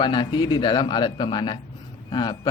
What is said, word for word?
panasi di dalam alat pemanas. Nah,